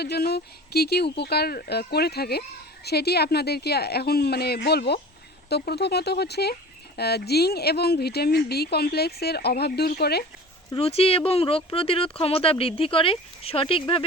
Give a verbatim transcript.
জন্য কি কি উপকার করে থাকে সেটি আপনাদেরকে এখন মানে বলবো। তো প্রথমত হচ্ছে জিঙ্ক এবং ভিটামিন বি কমপ্লেক্সের অভাব দূর করে, রুচি এবং রোগ প্রতিরোধ ক্ষমতা বৃদ্ধি করে, সঠিকভাবে